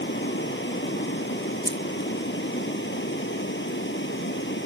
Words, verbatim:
(no speech)